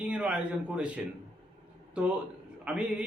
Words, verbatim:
এর আয়োজন করেছেন। তো আমি